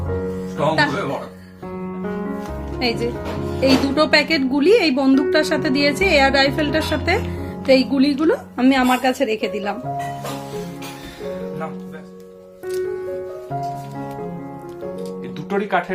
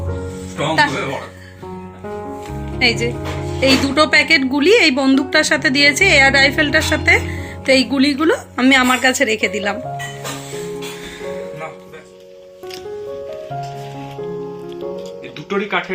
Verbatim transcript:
এই যে এই দুটো প্যাকেট গুলি এই বন্দুকটার সাথে দিয়েছে, এয়ার রাইফেলটার সাথে। তো এই গুলিগুলো আমি আমার কাছে রেখে দিলাম। দুটোরই কাঠের